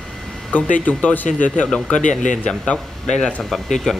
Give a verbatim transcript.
Công ty chúng tôi xin giới thiệu động cơ điện liền giảm tốc. Đây là sản phẩm tiêu chuẩn